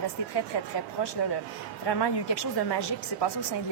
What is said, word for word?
Rester très, très, très proche. Là, là. Vraiment, il y a eu quelque chose de magique qui s'est passé au sein de